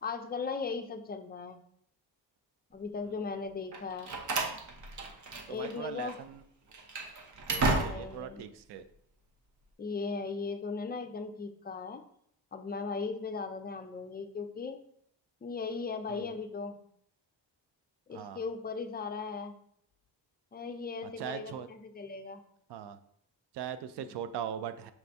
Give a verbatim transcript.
आजकल ना यही सब चल रहा है, अभी तक जो मैंने देखा है। तो भाई एक थोड़ा में तो लेसन देख लीजिए थोड़ा ठीक से। ये है, ये तूने ना एकदम ठीक कहा है। अब मैं भाई इस पे ज्यादा ध्यान दूंगी, क्योंकि यही है भाई हम्म। अभी तो, इसके हाँ। ऊपर ही सारा है। है, ये और ऐसे चाहे करेगा तो छो कैसे चलेगा। हाँ, चाहे तुझसे छोटा हो बट